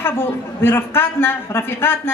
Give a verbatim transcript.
رحبوا برفقاتنا رفيقاتنا